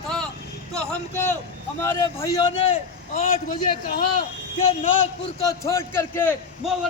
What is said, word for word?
था तो हमको हमारे भाइयों ने आठ बजे कहा कि नागपुर को छोड़ करके